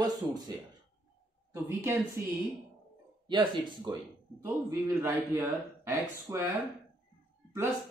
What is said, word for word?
suits here. So we can see, yes, it's going. So we will write here x square plus